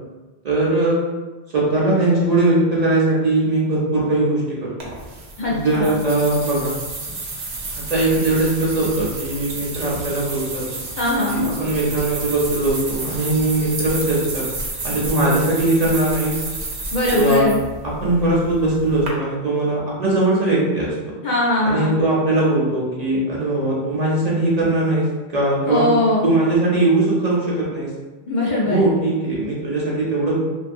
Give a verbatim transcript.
तर अ, स्वतःला त्यांच्यापुढे व्यक्त करायसाठी मी भरपूर काही गोष्टी करतो. जर अच्छा. आता बघा, आता एखाद्या वेळेस कसं होतं, की मित्र आपल्याला बोलतात, हां, हां. आपण मित्रांमध्ये बसलेलो असतो आणि मित्र कसे असतात, "अच्छा तू माझ्यासाठी हे करणार नाहीस?" किंवा बरोबर. आपण कोणासोबत बसलेलो असतो आणि तो मला आपला जवळचा व्यक्ती असतो हां, हां, आणि हां. तो आपल्याला बोलतो, की "अरे बाबा, तू माझ्यासाठी हे करणार नाहीस का? किंवा तू हो. माझ्यासाठी एवढं सुद्धा करू शकत नाहीस." बरोबर. हो, ठीक आहे. मी तुझ्यासाठी तेवढं